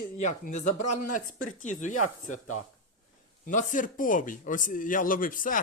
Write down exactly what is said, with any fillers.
Як, не забрали на експертизу, як це так? На серповій, ось я ловив серп.